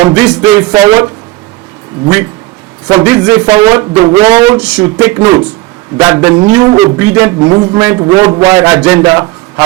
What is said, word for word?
From this day forward, we from this day forward, the world should take note that the new obedient movement worldwide agenda